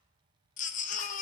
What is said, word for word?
(no speech)